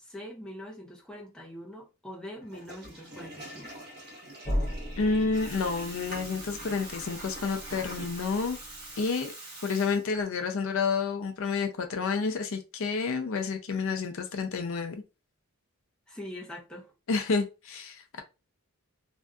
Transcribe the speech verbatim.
C, mil novecientos cuarenta y uno o D, mil novecientos cuarenta y cinco. Mm, no, mil novecientos cuarenta y cinco es cuando terminó y curiosamente las guerras han durado un promedio de cuatro años, así que voy a decir que mil novecientos treinta y nueve. Sí, exacto.